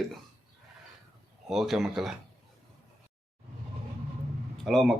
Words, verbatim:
Okay மக்களே. Hello மக்கள்.